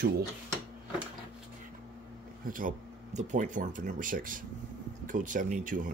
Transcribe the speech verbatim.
tool. That's how the point form for number six, code seventeen two hundred.